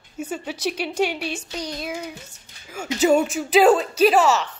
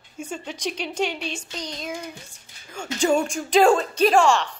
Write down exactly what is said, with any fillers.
Is it the chicken tendies, Spears? Don't you do it! Get off!